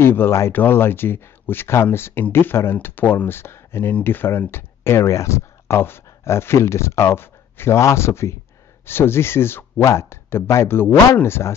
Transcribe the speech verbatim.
evil ideology which comes in different forms and in different areas of uh, fields of philosophy. So this is what the Bible warns us